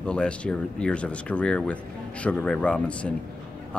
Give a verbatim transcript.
the last year, years of his career with Sugar Ray Robinson.